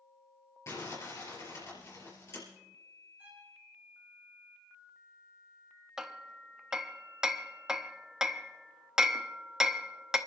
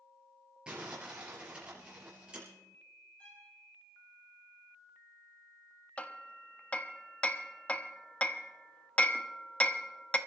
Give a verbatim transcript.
(no speech)